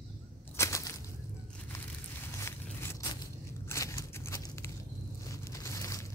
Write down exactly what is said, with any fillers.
(no speech)